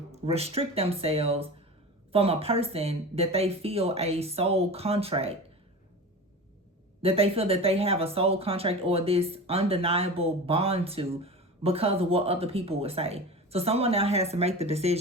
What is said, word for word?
restrict themselves from a person that they feel a soul contract, that they feel that they have a soul contract or this undeniable bond to because of what other people would say. So someone now has to make the decision